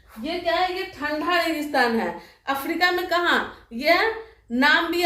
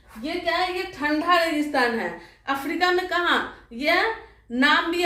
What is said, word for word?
ये क्या है, ये ठंडा रेगिस्तान है। अफ्रीका में कहाँ, ये नाम भी